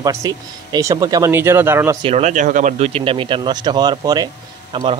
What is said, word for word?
পারছি। এই সম্পর্কে আমার নিজেরও ধারণা ছিল না। যাই হোক, আমার দুই তিনটা মিটার নষ্ট হওয়ার পরে আমার